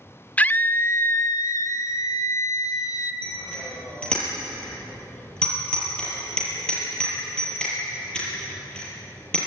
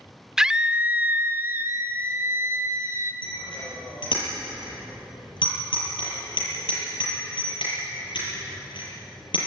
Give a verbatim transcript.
(no speech)